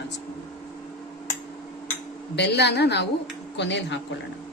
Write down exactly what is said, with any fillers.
Spoon. ಬೆಲ್ಲನ ನಾವು ಕೊನೆಯಲ್ಲಿ ಹಾಕೊಳ್ಳೋಣ.